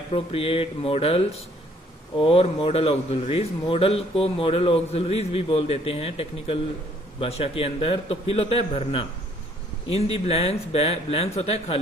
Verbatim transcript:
appropriate modals और model auxiliaries. Model को model auxiliaries भी बोल देते हैं टेक्निकल भाषा के अंदर। तो फिल होता है भरना, इन दी ब्लैंक्स, ब्लैंक्स होता है खाली।